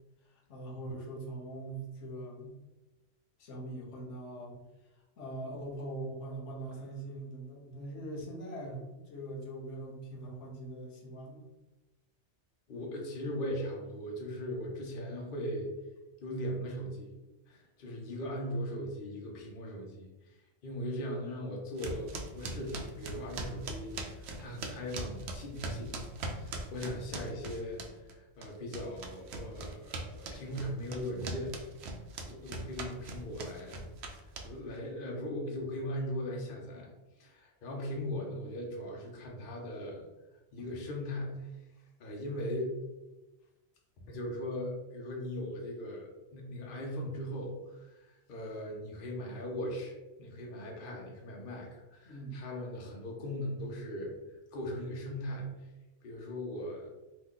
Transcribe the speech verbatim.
啊，或者说从这个小米换到呃 O P P O，换换到三星等等。但是现在这个就没有频繁换机的习惯了。我其实我也差不多，就是我之前会有两个手机，就是一个安卓手机，一个苹果手机，因为我觉得这样能让我做很多事情，比如安卓手机它很开放，新品系统，我想下一些呃比较呃平常没有软件，我可以用苹果来来呃不，我可以用安卓来下载。然后苹果呢，我觉得主要是看它的一个生态，呃，因为就是说，比如说你有了这个那那个 iPhone 之后，呃，你可以买 iWatch，你可以买 iPad，你可以买 Mac，嗯它们的很多功能都是构成一个生态。比如说我